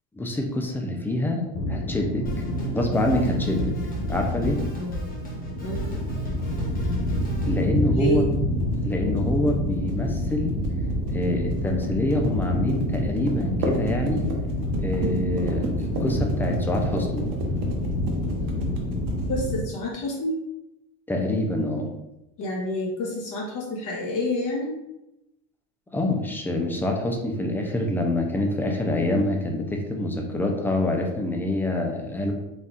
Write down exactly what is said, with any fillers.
بُصّي القصة اللي فيها هتشدِّك، غصب عنِّك هتشدِّك، عارفة ليه؟ إمم. لإن هو ليه؟ لإن هو بيمثّل آآ التمثيلية هم عاملين تقريبًا كده يعني آآ القصة بتاعة سُعاد حسني. قصة سُعاد حسني؟ تقريبًا آه. يعني قصة سُعاد حسني الحقيقية يعني؟ آه، مش مش سُعاد حسني في الآخر لمّا كانت في آخر أيامها كانت بتكتب مذكراتها وعرفنا إن هي قالوا